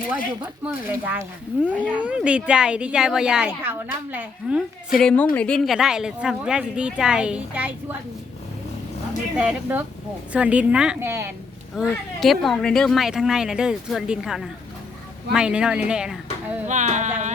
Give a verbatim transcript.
หัวอยู่เบิดมือเลยได้ค่ะดีใจดีใจบ่ยายเขาน้ำเลยสิได้มุ่งเลยดินก็ได้เลยทำยายสิดีใจดีใจชวนแต่เด็กๆส่วนดินนะแมนเออเก็บออกเลยเด้อไม้ทางในนะเด้อส่วนดินเขานะไม้น้อยๆแน่ๆนะว่า